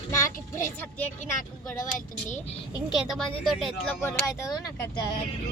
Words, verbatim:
నాకు ఇప్పుడే సత్యకి నాకు గొడవ అవుతుంది. ఇంకెంతమందితో ఎట్లా గొడవ అవుతుందో నాకు